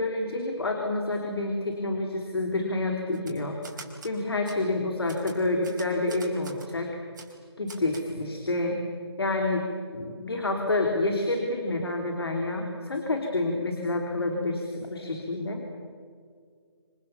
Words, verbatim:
Çocuk adamı zaten beni teknolojisiz bir hayat bilmiyor. Çünkü her şeyin uzakta böyle güzel bir evin olacak. Gideceksin işte. Yani bir hafta yaşayabilirim herhalde ben ya. Sen kaç gün mesela kalabilirsin bu şekilde?